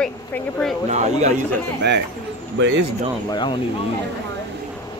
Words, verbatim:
Fingerprint? Nah, you gotta use it at the back. But it's dumb. Like, I don't even use it.